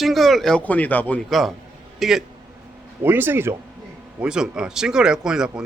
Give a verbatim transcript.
싱글 에어컨이다 보니까 이게 오인승이죠. 오인승 어, 싱글 에어컨이다 보니까